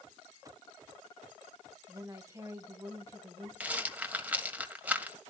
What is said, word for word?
Then I carried the wound to the window.